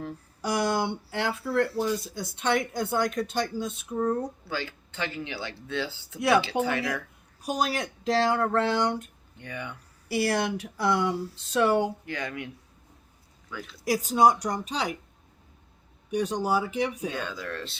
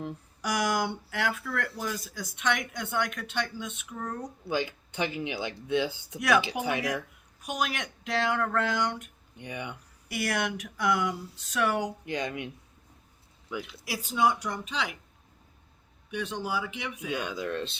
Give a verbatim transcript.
Um, after it was as tight as I could tighten the screw. Like tugging it like this to yeah, make it tighter. It, pulling it down around. Yeah. And um, so. Yeah, I mean, like it's not drum tight. There's a lot of give there. Yeah, there is.